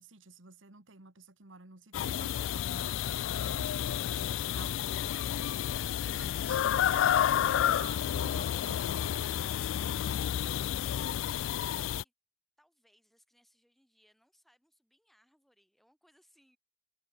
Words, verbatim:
sítio, se você não tem uma pessoa que mora no sítio... Talvez as crianças de hoje em dia não saibam subir em árvore. É uma coisa assim...